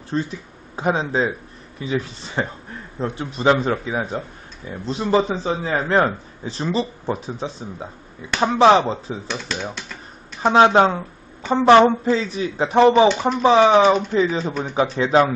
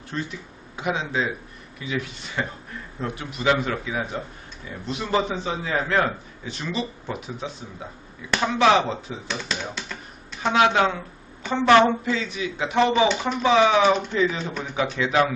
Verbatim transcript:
조이스틱 하는데 굉장히 비싸요. 좀 부담스럽긴 하죠. 예, 무슨 버튼 썼냐면 중국 버튼 썼습니다. 칸바 버튼 썼어요. 하나당 칸바 홈페이지, 그러니까 타오바오 칸바 홈페이지에서 보니까 개당